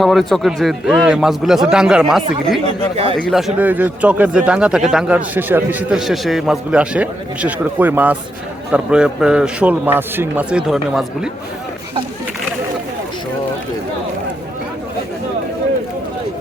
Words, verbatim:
সাভারের চকের যে মাছগুলো আছে ডাঙ্গার মাছ, এগুলি এগুলি আসলে যে চকের যে ডাঙ্গা থাকে ডাঙ্গার শেষে আর কি শীতের শেষে মাছগুলি আসে, বিশেষ করে কই মাছ, তারপরে শোল মাছ, শিং মাছ, এই ধরনের মাছগুলি।